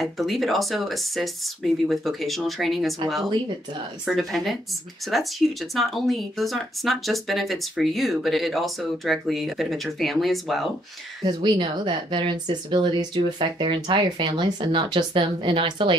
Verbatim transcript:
I believe it also assists maybe with vocational training as well. I believe it does. For dependents. Mm-hmm. So that's huge. It's not only, those aren't, it's not just benefits for you, but it also directly benefits your family as well. Because we know that veterans' disabilities do affect their entire families and not just them in isolation.